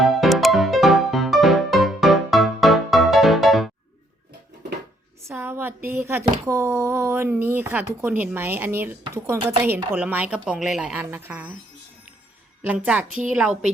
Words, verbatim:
สวัสดีค่ะทุกคนนี่ค่ะทุกคนเห็นไหมอันนี้ทุกคนก็จะเห็นผลไม้กระป๋องหลายๆอันนะคะหลังจากที่เราไป